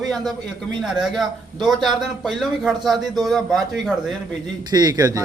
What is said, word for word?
ਵੀ ਆਂਦਾ ਇੱਕ ਮਹੀਨਾ ਰਹਿ ਗਿਆ, ਦੋ ਚਾਰ ਦਿਨ ਪਹਿਲਾਂ ਵੀ ਖੜ ਸਕਦੀ, ਦੋ ਦਿਨ ਬਾਅਦ ਚ ਵੀ ਖੜਦੇ ਨੇ ਬੀਜੀ। ਠੀਕ ਹੈ ਜੀ।